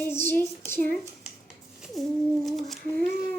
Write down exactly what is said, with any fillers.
Gelecekken. Oha.